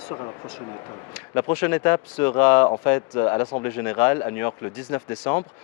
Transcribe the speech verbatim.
sera la prochaine étape? La prochaine étape sera en fait à l'Assemblée générale à New York le dix-neuf décembre.